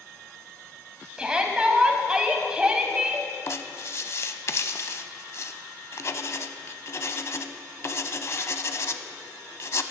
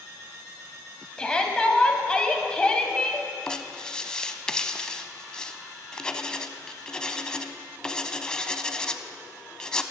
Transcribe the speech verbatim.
ten hours? Are you kidding me?